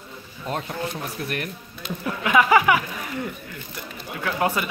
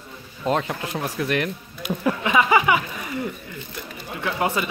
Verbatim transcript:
Oh, ich habe da schon was gesehen. Du baust